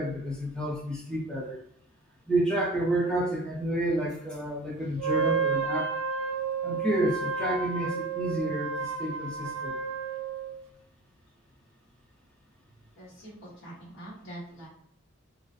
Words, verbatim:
because it helps me sleep better. Do you track your workouts in any way, like uh, like on a journal or an app? I'm curious if tracking makes it easier to stay consistent. A simple tracking app that like